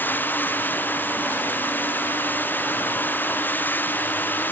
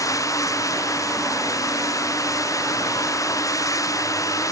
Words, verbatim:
(no speech)